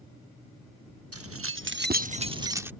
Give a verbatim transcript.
(no speech)